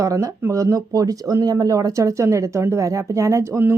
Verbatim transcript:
തുറന്ന് നമുക്കൊന്ന് പൊടിച്ച് ഒന്ന് ഞാൻ നല്ല ഉടച്ചുടച്ചൊന്ന് എടുത്തുകൊണ്ട് വരാം. അപ്പോൾ ഞാൻ ഒന്നും